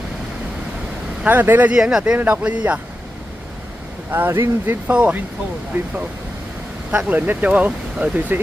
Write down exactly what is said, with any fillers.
Tháng là tên là gì anh nhỉ? Tên là đọc là gì nhỉ? À, Rin Rinfo à? Rinfo. Rinfo. Thác lớn nhất châu Âu ở Thụy Sĩ.